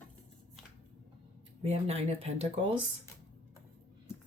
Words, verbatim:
We have Nine of Pentacles.